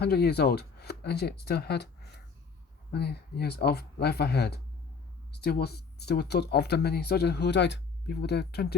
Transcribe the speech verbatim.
hundred years old, and she still had many years of life ahead. Still was still was thought of the many soldiers who died before their twenty